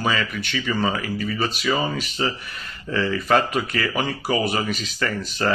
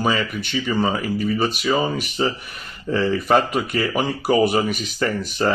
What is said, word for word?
come principium individuationis eh, il fatto che ogni cosa ha un'esistenza